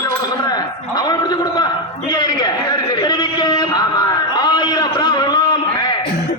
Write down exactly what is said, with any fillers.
அவனை பிடிச்சு கொடுப்பா. இங்க இருங்க தெரிவிக்க ஆயிரம் பிராமணம்